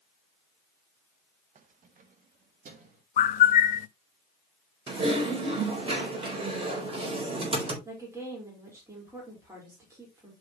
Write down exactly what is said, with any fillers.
Like a game in which the important part is to keep from